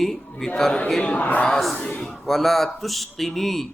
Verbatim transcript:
বিতারকিল মাসি ওয়ালা তুশকিনি